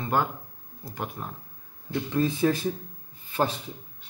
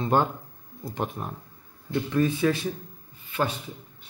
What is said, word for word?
number മുപ്പത്തിനാല് depreciation first